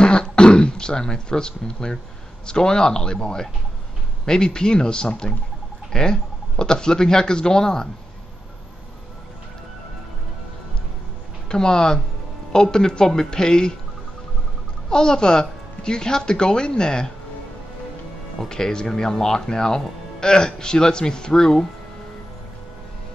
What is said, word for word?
Sorry, my throat's getting cleared. What's going on, Ollie boy? Maybe P knows something. Eh? What the flipping heck is going on? Come on. Open it for me, P. Oliver, you have to go in there. Okay, is it going to be unlocked now? Ugh, if she lets me through.